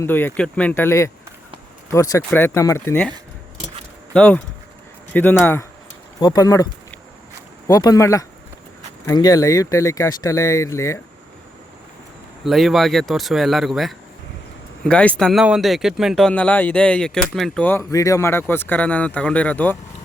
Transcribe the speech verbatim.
ಒಂದು ಎಕ್ವಿಪ್ಮೆಂಟಲ್ಲಿ ತೋರ್ಸೋಕ್ಕೆ ಪ್ರಯತ್ನ ಮಾಡ್ತೀನಿ. ಲವ್ ಇದನ್ನು ಓಪನ್ ಮಾಡು, ಓಪನ್ ಮಾಡಲ. ಹಂಗೆ ಲೈವ್ ಟೆಲಿಕಾಸ್ಟಲ್ಲೇ ಇರಲಿ, ಲೈವ್ ಆಗೇ ತೋರಿಸುವೆ ಎಲ್ಲರಿಗೂ. ಗಾಯ್ಸ್, ನನ್ನ ಒಂದು ಎಕ್ವಿಪ್ಮೆಂಟು ಅನ್ನಲ್ಲ, ಇದೇ ಎಕ್ವಿಪ್ಮೆಂಟು ವೀಡಿಯೋ ಮಾಡೋಕ್ಕೋಸ್ಕರ ನಾನು ತಗೊಂಡಿರೋದು.